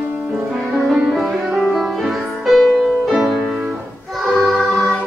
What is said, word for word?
(no speech)